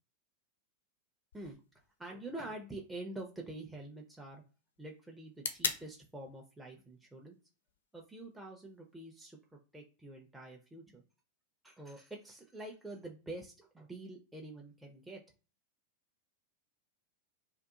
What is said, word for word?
Hmm. And you know, at the end of the day, helmets are literally the cheapest form of life insurance. A few thousand rupees to protect your entire future. Uh, it's like uh, the best deal anyone can get.